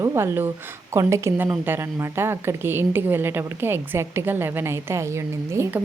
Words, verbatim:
వాళ్ళు కొండ కిందన ఉంటారనమాట. అక్కడికి ఇంటికి వెళ్ళేటప్పటికి ఎగ్జాక్ట్గా లెవెన్ అయితే అయ్యి ఉండింది. ఇంకా